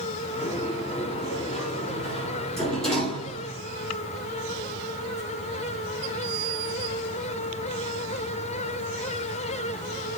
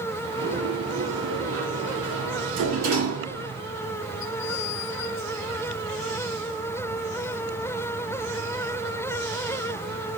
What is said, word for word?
(no speech)